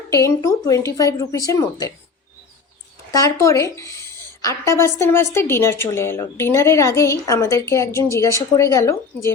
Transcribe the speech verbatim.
Ten two twenty five রুপিসের মধ্যে। তারপরে আটটা বাজতে না বাজতে ডিনার চলে এলো। ডিনারের আগেই আমাদেরকে একজন জিজ্ঞাসা করে গেল যে